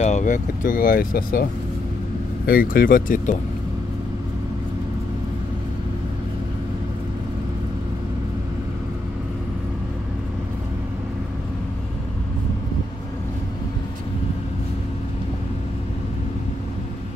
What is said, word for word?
야, 왜 그쪽에 가 있었어? 여기 긁었지 또.